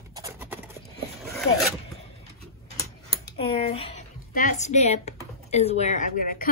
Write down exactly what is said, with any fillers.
Okay. And that snip is where I'm gonna cut.